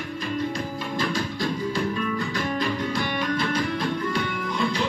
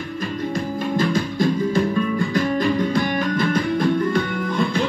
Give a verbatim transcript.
(no speech)